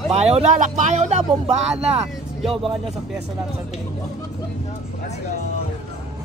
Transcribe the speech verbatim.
Bayaw na, lakbayaw na, bombahan na. Yo, baka nyo sa pyesa lang sa tingin nyo. Let's go.